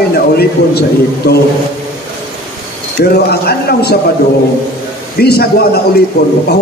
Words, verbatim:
naulipon sa Egypto. Pero ang anlaw Sabado, bisag wa na ulipon,